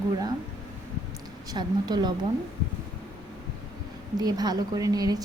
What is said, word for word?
গুঁড়া, স্বাদ মতো লবণ দিয়ে ভালো করে নেড়ে